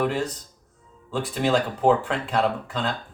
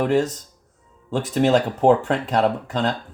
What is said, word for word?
is. Looks to me like a poor print kind of, kind of